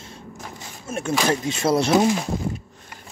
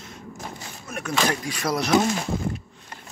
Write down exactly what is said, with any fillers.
We're not going to take these fellas home.